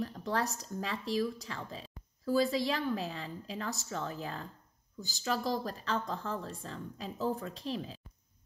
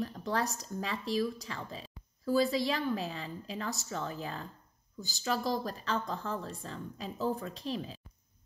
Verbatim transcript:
blessed Matthew Talbot, who was a young man in Australia who struggled with alcoholism and overcame it.